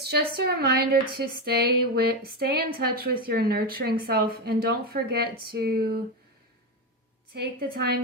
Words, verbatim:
It's just a reminder to stay with, stay in touch with your nurturing self, and don't forget to take the time